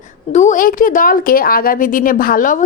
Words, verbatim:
দু একটি দলকে আগামী দিনে ভালো